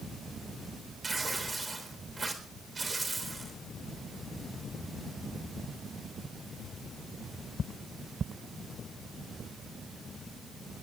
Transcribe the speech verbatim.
(no speech)